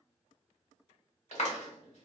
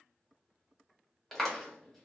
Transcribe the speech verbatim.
(no speech)